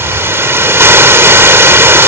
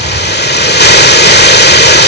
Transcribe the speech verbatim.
(no speech)